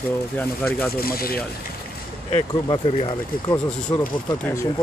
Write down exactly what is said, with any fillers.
che hanno caricato il materiale. Ecco il materiale, che cosa si sono portati eh, via?